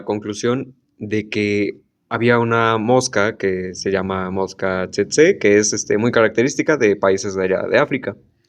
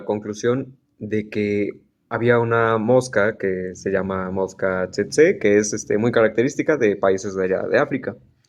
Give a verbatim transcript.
Conclusión de que había una mosca que se llama mosca tsetse, que es este, muy característica de países de allá de África.